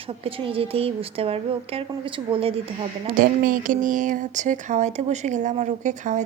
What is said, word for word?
সব কিছু নিজে থেকেই বুঝতে পারবে, ওকে আর কোনো কিছু বলে দিতে হবে না। দেন মেয়েকে নিয়ে হচ্ছে খাওয়াইতে বসে গেলাম, আর ওকে খাওয়াই